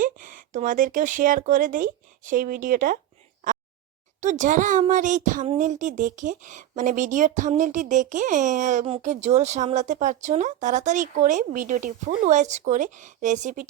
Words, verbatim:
তোমাদেরকেও শেয়ার করে দেই সেই ভিডিওটা। তো যারা আমার এই থাম্বনেলটি দেখে মানে ভিডিওর থাম্বনেলটি দেখে মুখে জল সামলাতে পারছো না, তাড়াতাড়ি করে ভিডিওটি ফুল ওয়াচ করে রেসিপিটি